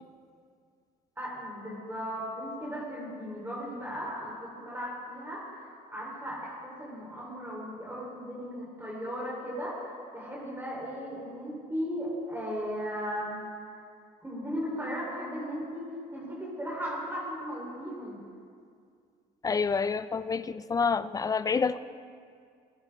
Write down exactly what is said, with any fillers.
آه بالظبط، انت كده فهمتيني. بابل بقى انا كنت بلعب فيها. عارفة احساس المؤامرة وانتي اول ما تنزلي من الطيارة كده، تحبي بقى ايه ان انتي آه تنزلي من الطيارة، تحبي ان انتي تمسكي السلاح على طول عشان تموتيهم. ايوه ايوه فهماكي، بس انا انا بعيده